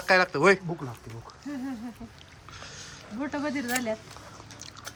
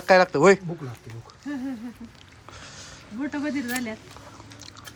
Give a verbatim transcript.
काय लागतं होय? भूक लागते भूक. बोट कधी झाल्यात